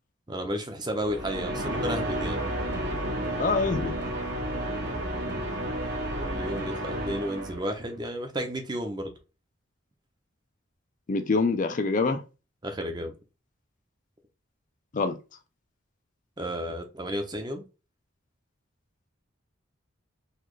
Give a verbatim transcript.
انا ماليش في الحساب قوي الحقيقه، بس ممكن اهبد يعني. اه اهبط. يوم يطلع اتنين وينزل واحد، يعني محتاج مية يوم برضه. مية يوم دي اخر اجابه. اخر اجابه. غلط. آه، تمانية وتسعين يوم.